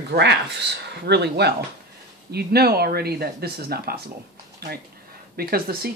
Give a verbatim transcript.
graphs really well, you'd know already that this is not possible, right? Because the